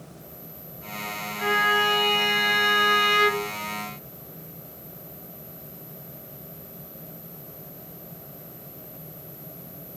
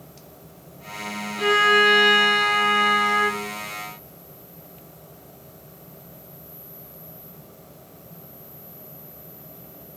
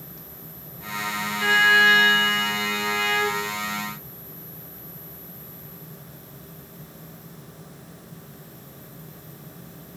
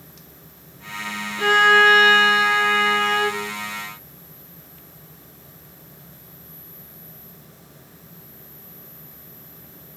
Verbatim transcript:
(no speech)